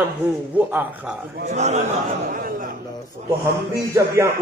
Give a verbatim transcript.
हूँ वो आका। तो हम भी जब यहाँ